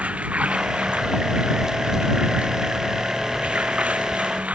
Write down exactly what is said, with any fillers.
(no speech)